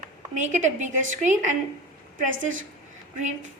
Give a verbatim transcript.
make it a bigger screen and press this green